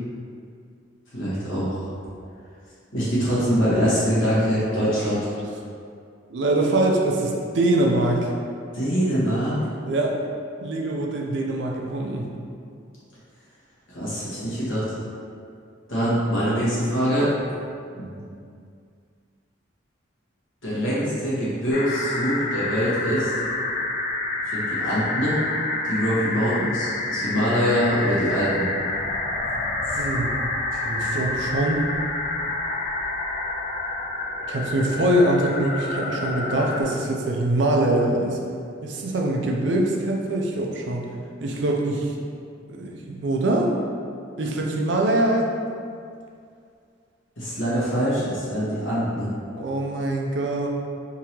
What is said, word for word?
Vielleicht auch. Ich gehe trotzdem beim ersten Gedanke Deutschland. Leider falsch, es ist Dänemark. Dänemark? Ja, Lego wurde in Dänemark erfunden. Krass, hätte ich nicht gedacht. Dann meine nächste Frage. Der längste Gebirgszug der Welt ist, sind die Anden, die Rocky Mountains, das Himalaya oder die Alpen? Ich glaube schon. Ich habe mir vor der Antwortmöglichkeit schon gedacht, dass es jetzt der Himalaya ist. Ist es dann eine Gebirgskette? Ich glaube schon. Ich glaube nicht. Oder? Ich glaube Himalaya. Ist leider falsch, ist äh, die Anden. Oh mein Gott.